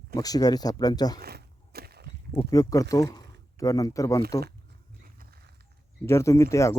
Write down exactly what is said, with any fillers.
मक्षिकारी सापळ्यांचा उपयोग करतो किंवा नंतर बांधतो. जर तुम्ही ते